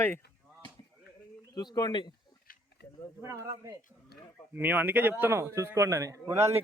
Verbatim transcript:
చూసుకోండి, మేము అందుకే చెప్తున్నాం చూసుకోండి అని.